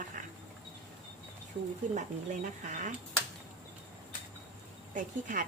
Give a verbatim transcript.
ค่ะชูขึ้นแบบนี้เลยนะคะแต่ที่ขาด